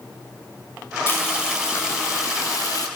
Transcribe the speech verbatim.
(no speech)